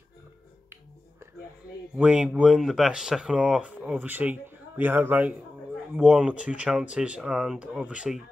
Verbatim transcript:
We weren't the best second half. Obviously, we had like one or two chances, and obviously